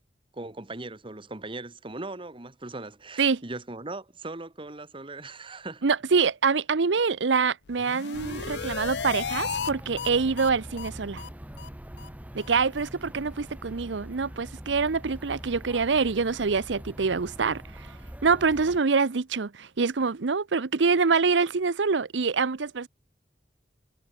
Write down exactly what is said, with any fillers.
con compañeros o los compañeros es como, no, no, con más personas. Y Sí. yo es como, no, solo con la soledad. No, sí, a mí, a mí me, la, me han reclamado parejas porque he ido al cine sola. De que, ay, pero es que ¿por qué no fuiste conmigo? No, pues es que era una película que yo quería ver y yo no sabía si a ti te iba a gustar. No, pero entonces me hubieras dicho. Y es como, no, pero ¿qué tiene de malo ir al cine solo? Y a muchas personas